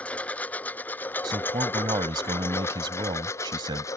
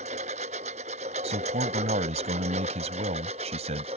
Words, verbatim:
"So poor Bernard is going to make his will," she said.